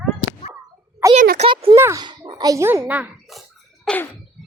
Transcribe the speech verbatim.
Ayun na, cut na. Ayun na.